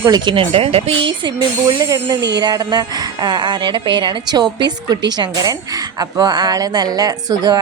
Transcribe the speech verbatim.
കുളിക്കുന്നുണ്ട്. അപ്പോൾ ഈ സ്വിമ്മിംഗ് പൂളിൽ കിടന്ന് നീരാടുന്ന ആനയുടെ പേരാണ് ചോപ്പീസ് കുട്ടി ശങ്കരൻ. അപ്പോൾ ആള് നല്ല സുഖ